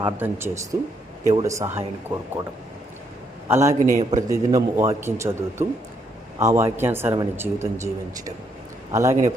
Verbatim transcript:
ప్రార్థన చేస్తూ దేవుడి సహాయాన్ని కోరుకోవడం. అలాగనే ప్రతిదినం వాక్యం చదువుతూ ఆ వాక్యానుసారమైన జీవితం జీవించడం. అలాగనే